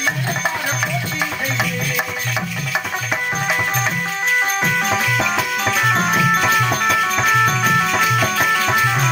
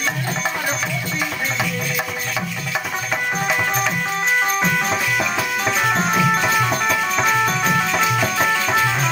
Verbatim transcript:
(no speech)